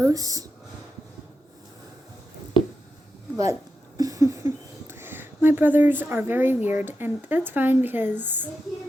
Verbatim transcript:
But my brothers are very weird, and that's fine because